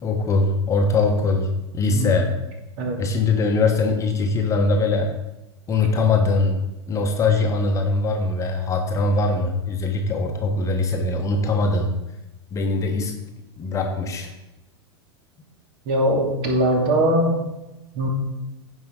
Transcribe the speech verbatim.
okul, ortaokul, lise ve Evet. şimdi de üniversitenin ilk iki yıllarında böyle unutamadığın nostalji anıların var mı ve hatıran var mı? Özellikle ortaokul ve lisede böyle unutamadığın, beyninde iz bırakmış. Ya okullarda hı,